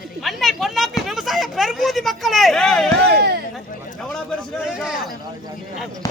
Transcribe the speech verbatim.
மண்ணை பொன்னாக்கு விவசாய பெரும்பூதி மக்களே எவ்வளவு பெருசு